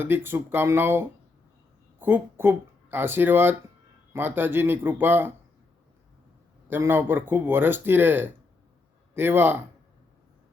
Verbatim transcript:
હાર્દિક શુભકામનાઓ, ખૂબ ખૂબ આશીર્વાદ, માતાજીની કૃપા તેમના ઉપર ખૂબ વરસતી રહે તેવા